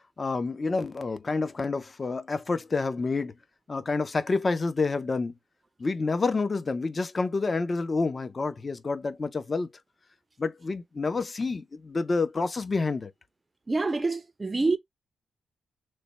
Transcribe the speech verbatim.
um, you know uh, kind of kind of uh, efforts they have made, uh, kind of sacrifices they have done. We never notice them. We just come to the end result. Oh my god, he has got that much of wealth, but we never see the, the process behind that. Yeah, because we